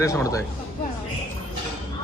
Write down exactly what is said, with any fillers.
രസം കൊടുത്തേ